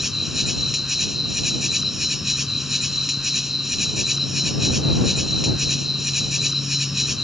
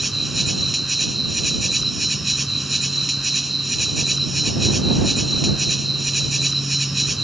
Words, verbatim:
(no speech)